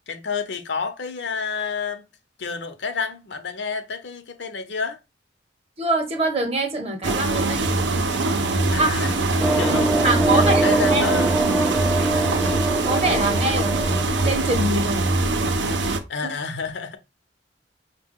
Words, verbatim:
Cần Thơ thì có cái à, chợ nổi Cái Răng, bạn đã nghe tới cái cái tên này chưa? Chưa, chưa bao giờ nghe chuyện ở Cái Răng luôn đấy. À, Chợ nổi à có vẻ Cái là Răng nghe, ờ, có vẻ là nghe ở trên truyền hình rồi. à,